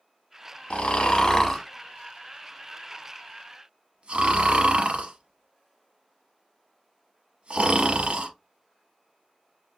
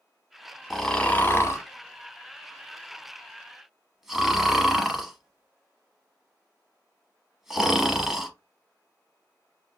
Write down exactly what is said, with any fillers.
(no speech)